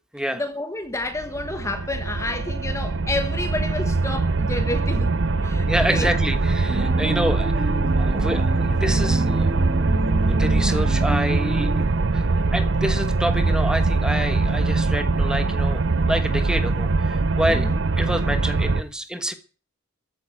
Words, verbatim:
Yeah. The moment that is going to happen, i I think, you know, everybody will stop generating. Yeah, exactly. Uh, you know, uh, wh- this is the research I, and this is the topic. You know, I think I I just read, you know, like, you know, like a decade ago, where Mhm. it was mentioned in in,